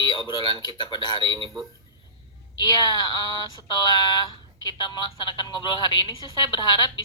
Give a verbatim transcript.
obrolan kita pada hari ini, Bu. Iya, uh, setelah kita melaksanakan ngobrol hari ini sih saya berharap